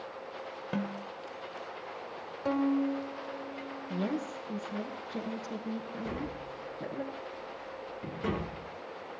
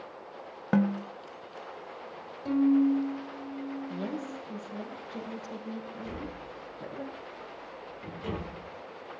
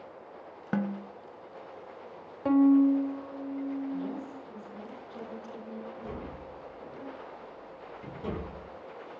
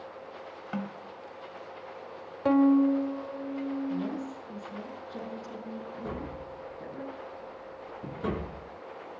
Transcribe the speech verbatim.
Yes, is like gently taking a break. But look,